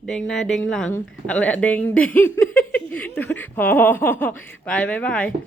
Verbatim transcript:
เด้งหน้าเด้งหลังอะไรเด้งเด้งพอไปบ๊ายบาย